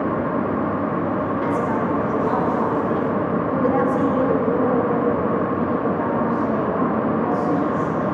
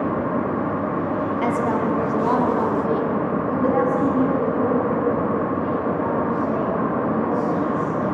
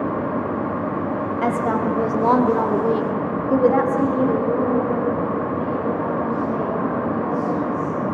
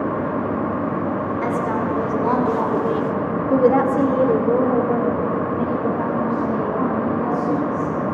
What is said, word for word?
as found who is long upon the king, who without seeing either